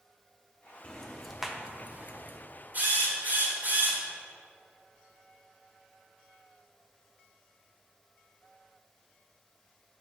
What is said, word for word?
(no speech)